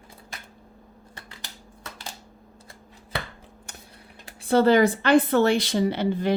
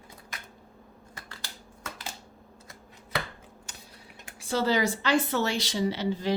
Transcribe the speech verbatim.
So there's isolation and vision.